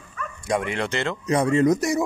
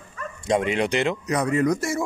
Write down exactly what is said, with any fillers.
Gabriel Otero. Gabriel Otero.